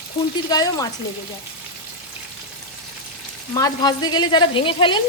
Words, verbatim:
খুন্তির গায়েও মাছ লেগে যায়। মাছ ভাজতে গেলে যারা ভেঙে ফেলেন